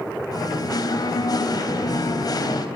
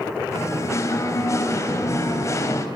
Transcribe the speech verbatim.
(no speech)